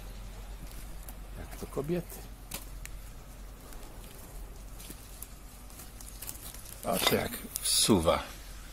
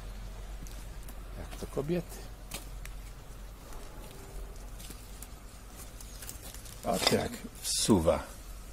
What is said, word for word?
Jak to kobiety. Patrz jak wsuwa.